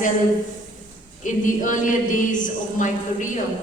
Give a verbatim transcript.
In the earlier days of my career,